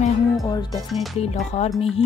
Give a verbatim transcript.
मैं हूँ और डेफिनेटली लाहौर में ही